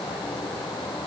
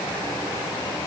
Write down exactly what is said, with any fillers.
(no speech)